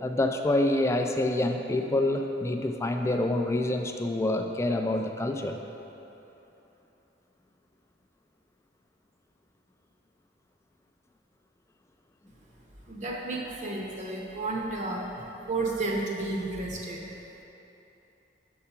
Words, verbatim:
Uh, that's why I say young people need to find their own reasons to uh, care about the culture. That makes sense. Uh, you can't uh, force them to be interested.